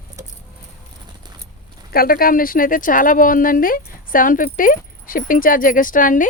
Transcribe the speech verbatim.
Colour combination అయితే చాలా బాగుందండి. Seven fifty shipping charge extra అండి.